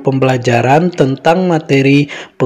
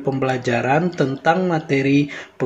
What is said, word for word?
pembelajaran tentang materi